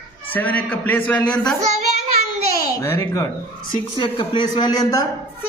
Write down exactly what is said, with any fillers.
Seven యొక్క place value ఎంత? Seven hundred. Very good. Six యొక్క ప్లేస్ వాల్యూ ఎంత?